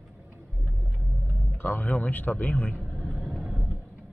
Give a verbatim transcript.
O carro realmente está bem ruim.